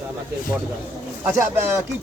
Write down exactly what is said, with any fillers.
আমাদের বটগাছ। আচ্ছা কি